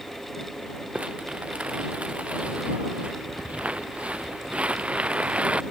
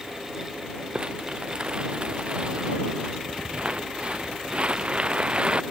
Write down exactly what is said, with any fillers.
(no speech)